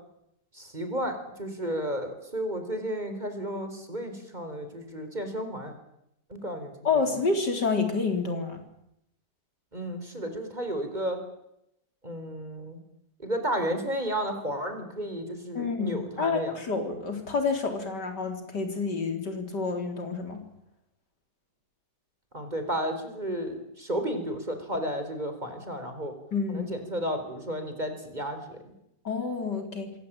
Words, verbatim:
习惯，就是，所以我最近开始用 Switch 上的就是健身环，不知道你有听哦说过？，Switch 上也可以运动啊。嗯，是的，就是它有一个，嗯，一个大圆圈一样的环儿，你可以就是扭嗯，它那样。啊，手呃套在手上，然后可以自己就是做运动是吗？嗯，对，把就是手柄，比如说套在这个环上，然后它能嗯，检测到，比如说你在挤压之类的。哦，OK。